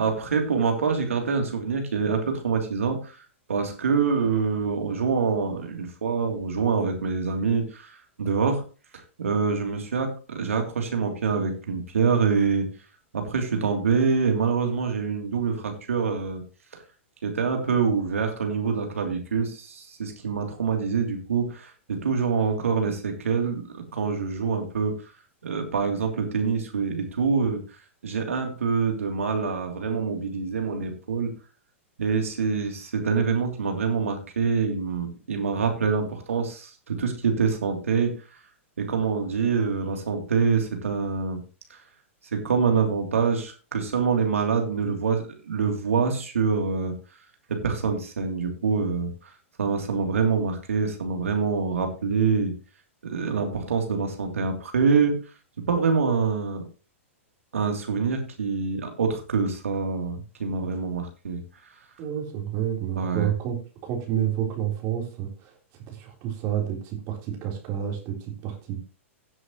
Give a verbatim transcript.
Après, pour ma part, j'ai gardé un souvenir qui est un peu traumatisant parce que, heu, en jouant une fois, en jouant avec mes amis dehors, heu, je me suis acc j'ai accroché mon pied avec une pierre et après je suis tombé et malheureusement j'ai eu une double fracture, heu, qui était un peu ouverte au niveau de la clavicule. C'est ce qui m'a traumatisé du coup. J'ai toujours encore les séquelles quand je joue un peu, heu, par exemple, le tennis ou et tout, heu, j'ai un peu de mal à vraiment mobiliser mon épaule et c'est c'est un événement qui m'a vraiment marqué. Il m il m'a rappelé l'importance de tout ce qui était santé et comme on dit, heu, la santé, c'est un c'est comme un avantage que seulement les malades ne le voient le voient sur, heu, les personnes saines. Du coup, heu, ça m'a ça m'a vraiment marqué, ça m'a vraiment rappelé, heu, l'importance de la santé. Après, j'ai pas vraiment un un souvenir qui autre que ça, qui m'a vraiment marqué. Ouais, c'est vrai. Ben, ben, Ouais. quand, quand tu m'évoques l'enfance, c'était surtout ça, des petites parties de cache-cache, des petites parties